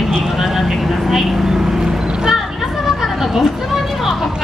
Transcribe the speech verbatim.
学んでください。さあ、皆様からのご質問にも